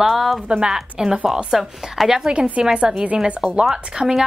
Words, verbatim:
love the matte in the fall. So I definitely can see myself using this a lot coming up.